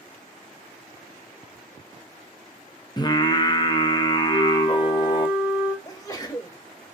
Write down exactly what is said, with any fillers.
(no speech)